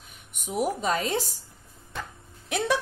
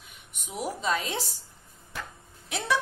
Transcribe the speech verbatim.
So guys, in the